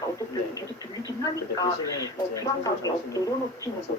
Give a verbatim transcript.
어쨌든 계속 들리긴 하니까 어, 불안감이 어, 늘어놓지는 못해요.